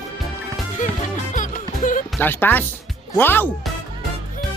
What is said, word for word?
Last pass. Wow!